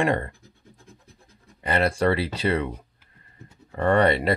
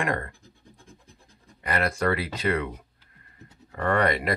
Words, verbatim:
And a thirty-two. All right, next.